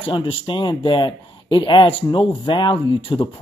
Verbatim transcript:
to understand that it adds no value to the